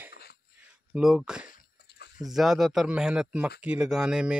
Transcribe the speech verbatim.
लोग ज़्यादातर मेहनत मक्की लगाने में